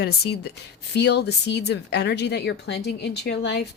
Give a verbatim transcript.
going to see the, feel the seeds of energy that you're planting into your life.